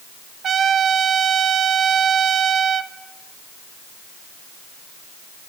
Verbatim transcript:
(no speech)